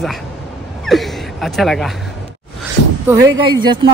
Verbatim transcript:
अच्छा लगा। तो है गाइस जस्ट ना